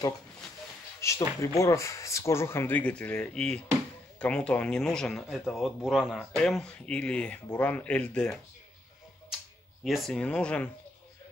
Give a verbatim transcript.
Щиток приборов с кожухом двигателя, и кому-то он не нужен, это от Бурана М или Буран Эл Дэ. Если не нужен,